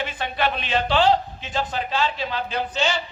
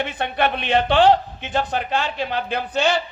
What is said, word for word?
भी संकल्प लिया तो कि जब सरकार के माध्यम से